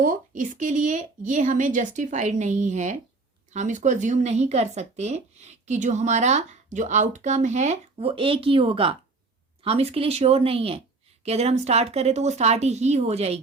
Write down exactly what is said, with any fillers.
तो इसके लिए ये हमें जस्टिफाइड नहीं है, हम इसको अज्यूम नहीं कर सकते कि जो हमारा जो आउटकम है वो एक ही होगा। हम इसके लिए श्योर नहीं है कि अगर हम स्टार्ट करें तो वो स्टार्ट ही हो जाएगी।